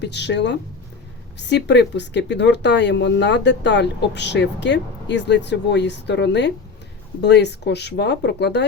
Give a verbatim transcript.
підшила. Всі припуски підгортаємо на деталь обшивки і з лицевої сторони близько шва прокладаємо